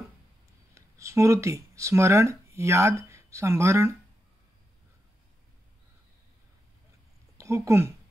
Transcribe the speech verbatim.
स्मृति स्मरण, याद, संभरण। हुकुम